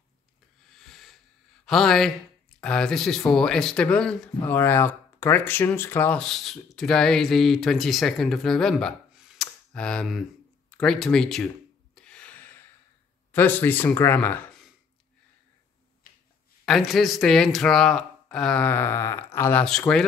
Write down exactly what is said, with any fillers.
Hi, uh, this is for Esteban for our corrections class today, the twenty-second of November. Um, great to meet you. Firstly, some grammar. Antes de entrar uh, a la escuela,